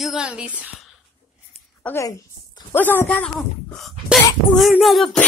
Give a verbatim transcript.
You're gonna be. Okay, what's up, guys? Back with another.